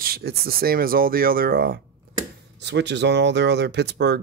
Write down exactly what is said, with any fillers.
It's the same as all the other uh, switches on all their other Pittsburgh